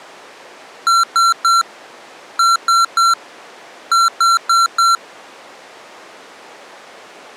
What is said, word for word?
(no speech)